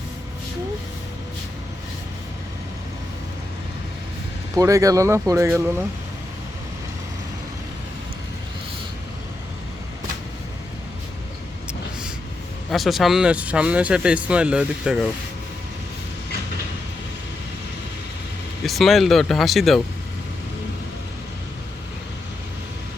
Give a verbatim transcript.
পড়ে গেল না, পড়ে গেল না। আসো সামনে, সামনে এসে একটা স্মাইল দাও, দিক তাকাও, স্মাইল দাও, একটা হাসি দাও।